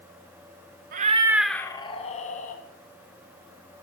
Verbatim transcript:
(no speech)